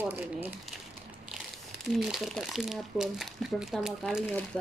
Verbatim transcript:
Ini nih, berkat Singapura pertama kali nyoba.